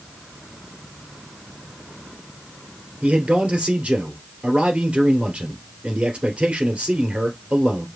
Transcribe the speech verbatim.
He had gone to see Jo, arriving during luncheon, in the expectation of seeing her alone.